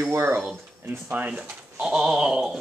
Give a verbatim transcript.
world and find all